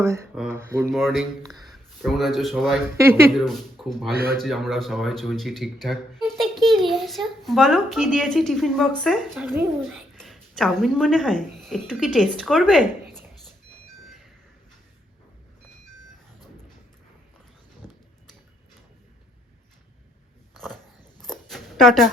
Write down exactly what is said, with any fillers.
Good morning, কেমন আছো সবাই? খুব ভালো আছি আমরা সবাই, চলছি ঠিকঠাক। এটা কি দিয়েছো বলো? কি দিয়েছি টিফিন বক্সে? চাউমিন মনে হয়। চাউমিন মনে হয়? একটু কি টেস্ট করবে? টাটা।